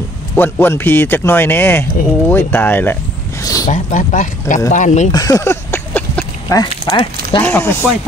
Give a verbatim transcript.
อ้วนอ้วนพีจักหน่อยแน่โอ้ยตายแหละไปไปไปกลับบ้านมึงไปไปแล้วเอาไปปล่อย